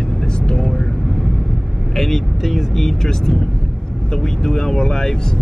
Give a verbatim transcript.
the store, anything interesting that we do in our lives.